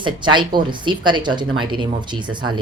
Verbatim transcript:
सच्चाई को रिसीव करे, church in the mighty name of Jesus.